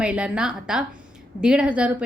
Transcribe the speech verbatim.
महिलांना आता दीड हजार रुपये